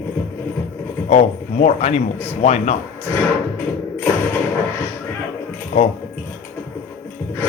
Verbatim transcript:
Oh, more animals. Why not? Oh.